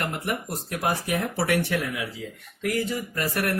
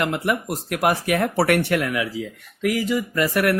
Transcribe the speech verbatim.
मतलब उसके पास क्या है, पोटेंशियल एनर्जी है। तो ये जो प्रेशर